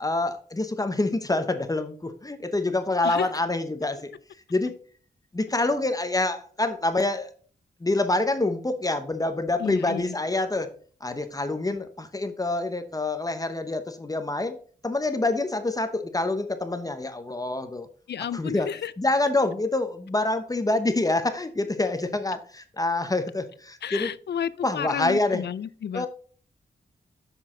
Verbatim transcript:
eee, dia suka mainin celana dalamku. Itu juga pengalaman aneh juga sih. Jadi dikalungin, a ya kan namanya di lemari kan numpuk ya benda-benda Iya pribadi iya. saya tuh. Ah, dia kalungin, pakein ke ini, ke lehernya dia, terus dia main, temennya dibagiin satu-satu, dikalungin ke temennya. Ya Allah tuh, Ya aku ampun. bilang, "Jangan dong, itu barang pribadi ya," gitu ya, "jangan." Nah, gitu. Jadi, Wah itu wah parah, bahaya lucu deh. banget sih, Bang.